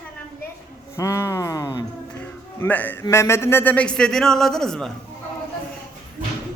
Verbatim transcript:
Hmm. Me- Mehmet'in ne demek istediğini anladınız mı?